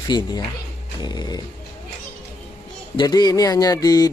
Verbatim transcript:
Fin ya. Oke. Jadi ini hanya di